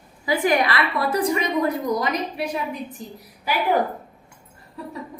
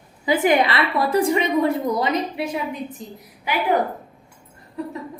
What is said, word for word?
হয়েছে? আর কত জোরে ঘষবো, অনেক প্রেশার দিচ্ছি, তাই তো?